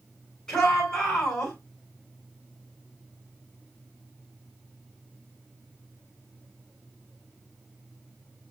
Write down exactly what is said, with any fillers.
Come on!